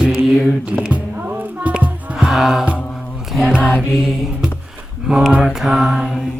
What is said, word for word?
to you, dear. How can I be more kind?